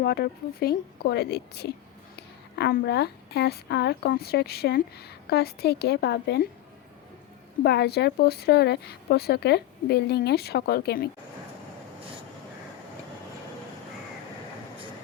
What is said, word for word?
Waterproofing করে দিচ্ছি। আমরা এস আর কনস্ট্রাকশন কাছ থেকে পাবেন বার্জার পোশাকের বিল্ডিংয়ের সকল কেমিক্যাল।